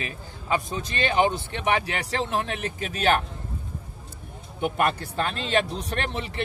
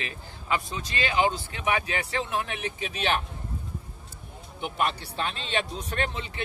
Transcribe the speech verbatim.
अब सोचिए, और उसके बाद जैसे उन्होंने लिख के दिया तो पाकिस्तानी या दूसरे मुल्क के